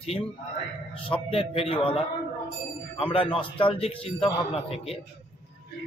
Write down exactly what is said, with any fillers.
Theme স্বপ্নের ফেরিওয়ালা। আমরা নস্টালজিক চিন্তাভাবনা থেকে